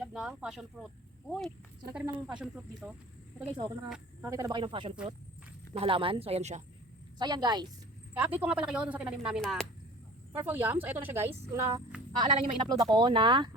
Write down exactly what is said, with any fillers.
na passion fruit. Uy, so nagtanim ng passion fruit dito. Ito guys, oh, kung nakakita na ba kayo ng passion fruit na halaman, so ayan siya. So ayan guys, i-update ko nga pala kayo dun sa tinanim namin na purple yam. So ito na siya guys, kung na aalala nyo may in-upload ako na